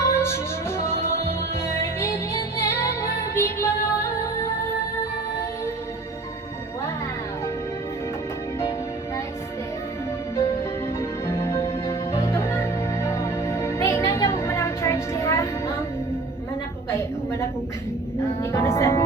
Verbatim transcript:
Mana ko kayo, mana ko kayo. Ikaw na sa